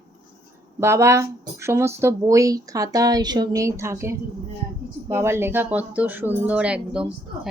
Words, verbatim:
বাবা সমস্ত বই খাতা এসব নিয়েই থাকে। বাবার লেখা কত সুন্দর একদম।